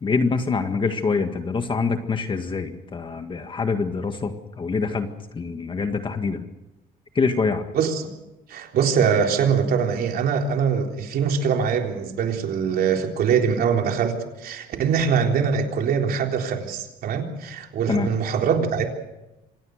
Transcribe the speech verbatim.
بعيد مثلا عن المجال شوية، انت الدراسة عندك ماشية ازاي؟ انت حابب الدراسة او ليه دخلت المجال ده تحديدا؟ احكي لي شوية عنه. بص بص يا هشام يا دكتور، انا ايه انا انا في مشكله معايا بالنسبه لي في ال- في الكليه دي من اول ما دخلت. ان احنا عندنا الكليه من حد الخميس، تمام، وال- تمام. والمحاضرات بتاعتنا